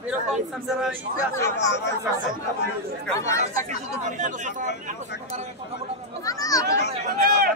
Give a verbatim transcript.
এরকম যারা ইয়ে আছে চাকরি শুধু